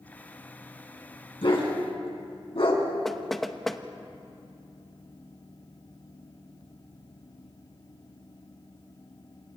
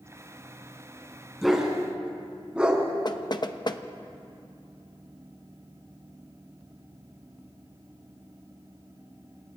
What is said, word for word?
(no speech)